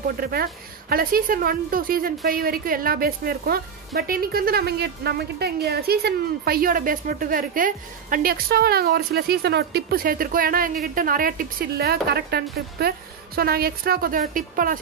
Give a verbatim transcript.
போட்டிருப்பேன். அதில் season one to season five வரைக்கும் எல்லா பேஸுமே இருக்கும். பட் இன்றைக்கி வந்து நம்ம இங்கே நம்மக்கிட்ட இங்கே சீசன் ஃபைவோட பேஸ் மட்டும் தான் இருக்குது. அண்ட் எக்ஸ்ட்ராவாக நாங்கள் ஒரு சில சீசனோட டிப்பு சேர்த்துருக்கோம். ஏன்னா எங்ககிட்ட நிறையா டிப்ஸ் இல்லை, கரெக்டான டிப்பு. ஸோ நாங்கள் எக்ஸ்ட்ரா கொஞ்சம் டிப்பெல்லாம்